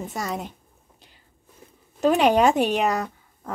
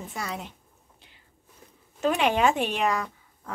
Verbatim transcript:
Xài này. Túi này á, thì